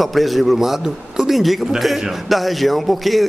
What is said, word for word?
só preso de Brumado, tudo indica porque, da região. da região, porque